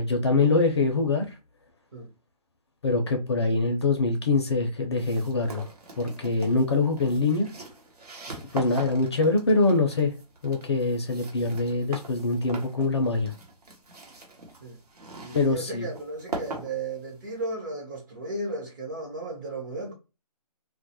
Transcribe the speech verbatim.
Yo también lo dejé de jugar, pero que por ahí en el dos mil quince dejé, dejé de jugarlo, porque nunca lo jugué en línea. Pues nada, era muy chévere, pero no sé, como que se le pierde después de un tiempo como la magia. Pero sí. De, de tiros o de construir, es que no, no me entero muy bien.